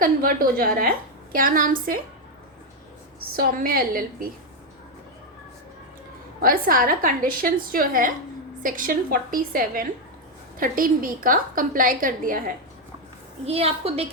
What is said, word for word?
Convert हो जा रहा है, क्या नाम से, सौम्य एलएलपी। और सारा कंडीशंस जो है section forty seven thirteen B का कंप्लाई कर दिया है। ये आपको देख